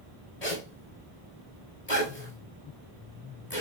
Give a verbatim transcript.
(no speech)